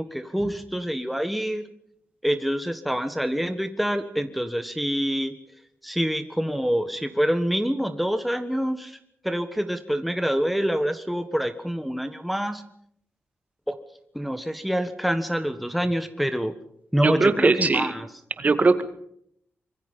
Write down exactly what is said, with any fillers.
que justo se iba a ir, ellos estaban saliendo y tal, entonces sí, sí vi como, si fueron mínimo dos años, creo que después me gradué, Laura estuvo por ahí como un año más, o no sé si alcanza los dos años, pero no, yo, yo creo, creo que, que sí, más. Yo creo que